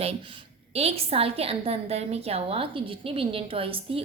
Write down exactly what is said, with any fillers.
Right. एक साल के अंदर अंदर में क्या हुआ कि जितनी भी इंडियन टॉयज़ थी